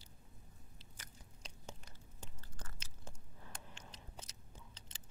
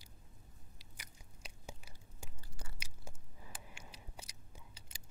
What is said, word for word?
(no speech)